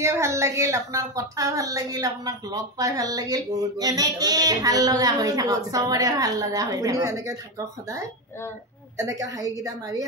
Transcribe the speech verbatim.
ভাল লাগিল আপোনাৰ কথা ভাল লাগিল আপোনাক লগ পাই ভাল লাগিল এনেকে ভাল লগা হৈ থাকক সবৰে ভাল লগা হৈ থাকক এনেকে থাকক সদায় এনেকে হাইগিটা মাৰি